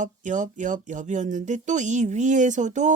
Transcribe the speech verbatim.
옆, 옆, 옆, 옆이었는데 또 이 위에서도